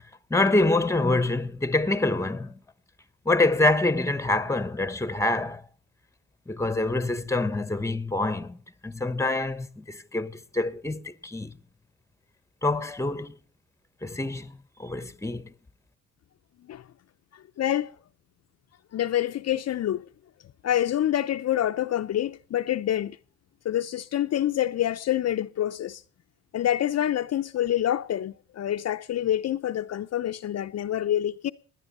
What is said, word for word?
Not the emotional version, the technical one. What exactly didn't happen that should have? Because every system has a weak point, and sometimes the skipped step is the key. Talk slowly, precision over speed. Well, the verification loop. I assumed that it would autocomplete, but it didn't. So the system thinks that we are still mid process. And that is why nothing's fully locked in. Uh, it's actually waiting for the confirmation that never really came.